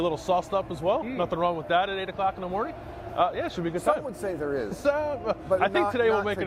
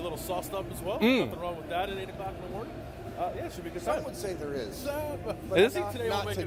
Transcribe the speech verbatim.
A little sauced up as well. Mm. Nothing wrong with that at eight o'clock in the morning. Uh, yeah, should be a good time. Some would say there is. So, but I think not, today we'll make today.